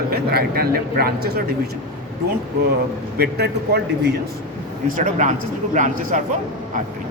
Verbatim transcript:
Right and left branches or division. Don't uh, better to call divisions instead of branches because branches are for artery.